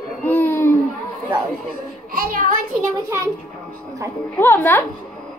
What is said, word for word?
Mm. That was good. Elliot, I want to number ten. Okay. What, Mum?